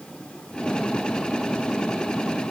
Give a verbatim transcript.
(no speech)